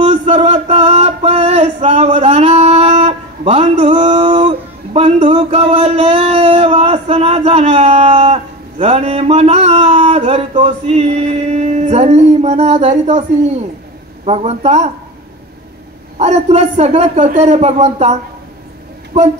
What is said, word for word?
सर्वताप सावधान बंधू बंधू कवले वासना जाना जनी मना धरितोसी जनी मना धरितोसी। भगवंता अरे तुला सगळं कळतंय रे भगवंता, पण